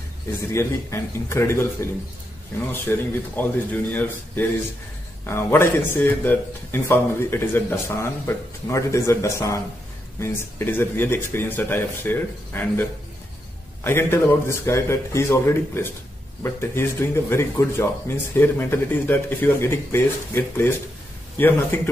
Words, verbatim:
is really an incredible feeling. You know, sharing with all these juniors. Here is uh, what I can say that informally it is a dasan, but not it is a dasan. Means it is a real experience that I have shared, and uh, I can tell about this guy that he is already placed, but he is doing a very good job. Means here mentality is that if you are getting placed, get placed, you have nothing to